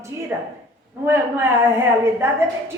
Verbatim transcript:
mentira. Não é, não é a realidade, é mentira.